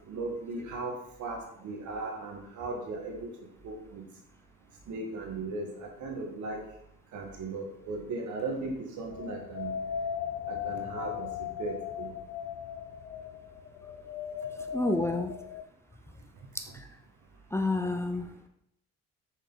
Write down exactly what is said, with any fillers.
lovely how fast they are and how they are able to cope with snake and the rest. I kind of like cats a lot, but then I don't think it's something I can I can have as a pet though. Oh well. Um,